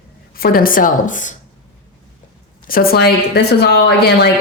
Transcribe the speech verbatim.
for themselves. So it's like, this is all, again, like